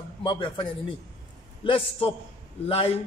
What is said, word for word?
mambo yafanya nini? Let's stop lying